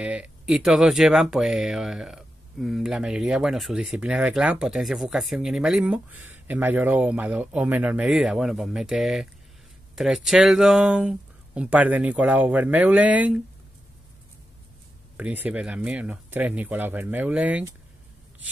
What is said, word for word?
Eh, y todos llevan, pues, la mayoría, bueno, sus disciplinas de clan, potencia, ofuscación y animalismo, en mayor o, o menor medida. Bueno, pues mete tres Sheldon, un par de Nicolaus Vermeulen, príncipe también, no, tres Nicolaus Vermeulen,